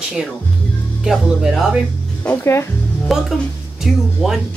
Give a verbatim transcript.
channel. Get up a little bit, Aubrey. Okay. Welcome to one